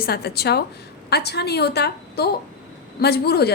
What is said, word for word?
साथ अच्छा हो, अच्छा नहीं होता तो मजबूर हो जाता